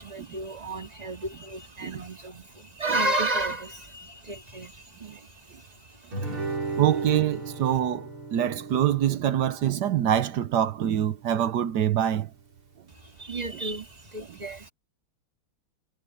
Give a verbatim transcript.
with you on healthy food and on junk food. Thank you for this. Take care. Bye. Okay, so let's close this conversation. Nice to talk to you. Have a good day. Bye. You too. Take care.